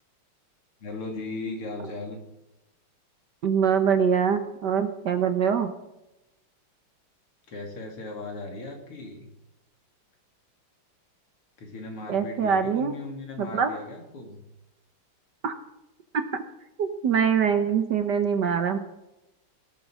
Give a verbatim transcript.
Hello जी, क्या हाल चाल। बहुत बढ़िया। और क्या कर रहे हो? कैसे ऐसे आवाज आ रही है आपकी? किसी ने मार पीट कैसे आ लिया क्या? रही है? मम्मी मम्मी ने मार मतलब? दिया क्या आपको? नहीं नहीं, किसी ने नहीं मारा।